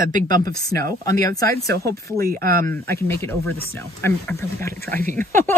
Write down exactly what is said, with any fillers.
a big bump of snow on the outside. So hopefully um, I can make it over the snow. I'm, I'm really bad at driving.